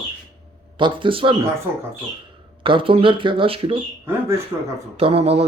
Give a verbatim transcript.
Patates var mı? Karton karton. Karton derken kaç kilo? He, beş kilo karton. Tamam alalım.